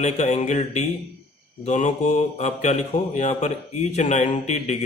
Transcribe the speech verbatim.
का angle D, दोनों को आप क्या लिखो यहाँ पर ईच नाइन्टी डिग्री